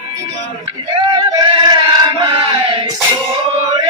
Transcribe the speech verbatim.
আমায়